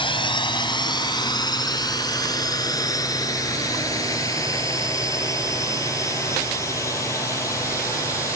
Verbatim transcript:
(no speech)